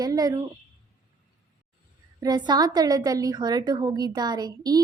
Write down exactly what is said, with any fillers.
ಎಲ್ಲರೂ ರಸಾತಳದಲ್ಲಿ ಹೊರಟು ಹೋಗಿದ್ದಾರೆ. ಈ